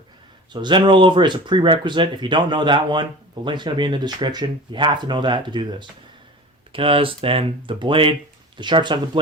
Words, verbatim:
So Zen rollover is a prerequisite. If you don't know that one, the link's going to be in the description. You have to know that to do this. Because then the blade, the sharp side of the blade,